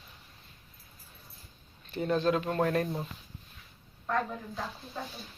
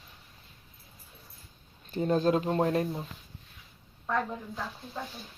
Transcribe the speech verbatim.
तीन हजार रुपये महिना येईल मग. पाय भरून दाखवू का तुला?